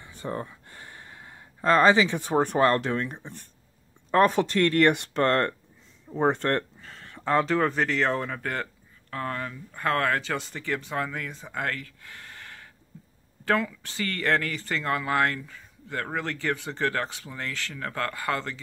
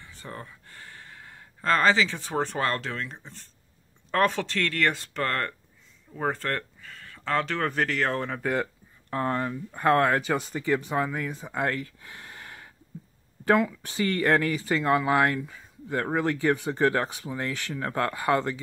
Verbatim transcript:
So uh, I think it's worthwhile doing. It's awful tedious, but worth it. I'll do a video in a bit on how I adjust the Gibbs on these. I don't see anything online that really gives a good explanation about how the